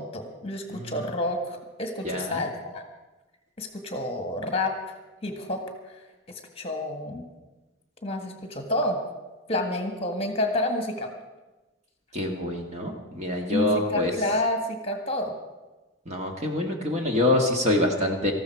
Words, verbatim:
Yo escucho rock, escucho Ya. salsa, escucho rap, hip hop, escucho, ¿qué más escucho? Todo, flamenco, me encanta la música, Qué bueno. Mira, yo música pues, clásica, todo. no, qué bueno, qué bueno. Yo sí soy bastante